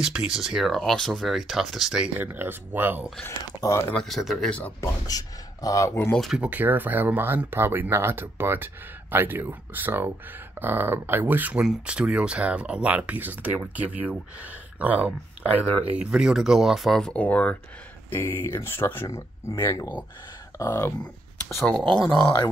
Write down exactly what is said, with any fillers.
These pieces here are also very tough to stay in as well. Uh, and like I said, there is a bunch. Uh, will most people care if I have them on? Probably not, but I do. So uh, I wish when studios have a lot of pieces that they would give you um, either a video to go off of or a instruction manual. Um, so all in all, I